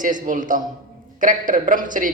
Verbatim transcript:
शेष बोलता हूँ। करेक्टर ब्रह्मचर्य